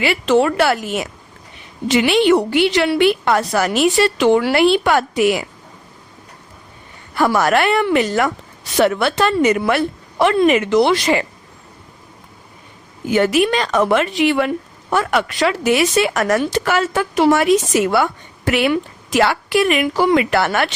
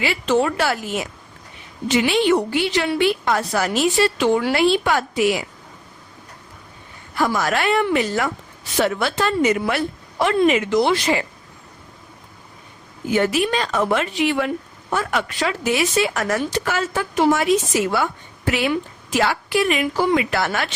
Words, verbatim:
तोड़ डाली हैं, जिन्हें योगी जन भी आसानी से तोड़ नहीं पाते हैं। हमारा यह मिलना सर्वथा निर्मल और निर्दोष है। यदि मैं अमर जीवन और अक्षर देह से अनंत काल तक तुम्हारी सेवा, प्रेम, त्याग के ऋण को मिटाना